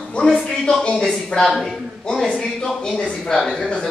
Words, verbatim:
Un escrito indescifrable. Un escrito indescifrable. treinta segundos.